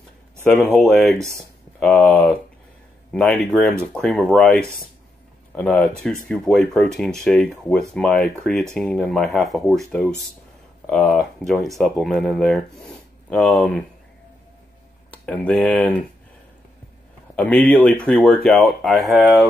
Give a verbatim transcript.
seven whole eggs, uh, ninety grams of cream of rice, and a two scoop whey protein shake with my creatine and my half a horse dose uh, joint supplement in there. Um, and then immediately pre-workout, I have